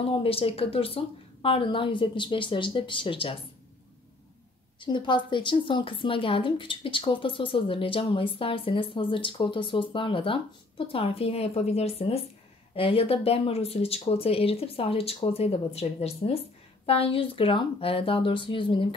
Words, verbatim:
on on beş dakika dursun. Ardından yüz yetmiş beş derecede pişireceğiz. Şimdi pasta için son kısma geldim. Küçük bir çikolata sos hazırlayacağım ama isterseniz hazır çikolata soslarla da bu tarifi yine yapabilirsiniz. Ee, ya da benmari usulü çikolatayı eritip sade çikolatayı da batırabilirsiniz. Ben yüz gram, daha doğrusu yüz milim